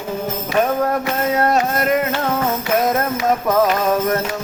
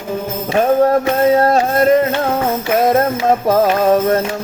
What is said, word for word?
भव भय हरणं परम पावनं